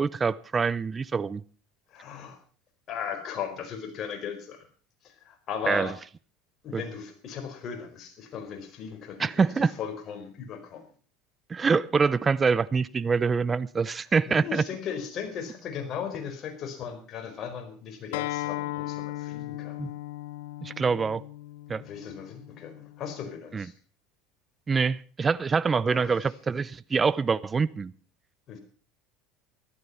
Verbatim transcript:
Ultra Prime Lieferung. Ah, komm, dafür wird keiner Geld zahlen. Aber äh, wenn du, ich habe auch Höhenangst. Ich glaube, wenn ich fliegen könnte, würde ich vollkommen überkommen. Oder du kannst einfach nie fliegen, weil du Höhenangst hast. ich denke, ich denke, es hätte genau den Effekt, dass man, gerade weil man nicht mehr die Angst haben muss, wenn man fliegen kann. Ich glaube auch. Ja. Will ich das mal finden können? Hast du Höhenangst? Hm. Nee, ich hatte, ich hatte mal Höhenangst, aber ich habe tatsächlich die auch überwunden. Hm.